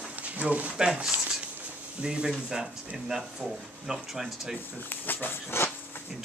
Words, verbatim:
you're best leaving that in that form, not trying to take the, the fraction